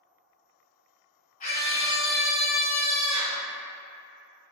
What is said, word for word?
(no speech)